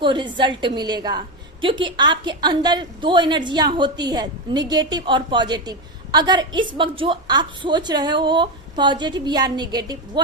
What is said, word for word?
आपको रिजल्ट मिलेगा, क्योंकि आपके अंदर दो एनर्जियां होती है, निगेटिव और पॉजिटिव। अगर इस वक्त जो आप सोच रहे हो पॉजिटिव या निगेटिव, वो